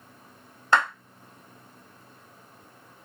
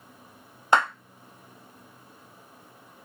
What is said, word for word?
(no speech)